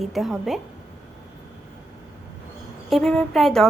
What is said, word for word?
দিতে হবে। এভাবে প্রায় দশ